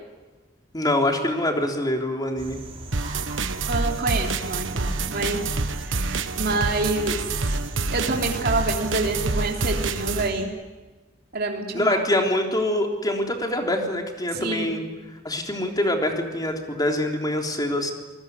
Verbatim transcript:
Não, acho que ele não é brasileiro, o anime. Eu não conheço, não, mas... Mas... Eu também ficava vendo os desenhos de conhecedinhos aí. Era muito Não, é, tinha muito, tinha muita T V aberta, né? Que tinha Sim. também. Assisti muito T V aberta que tinha, tipo, desenho de manhã cedo, assim.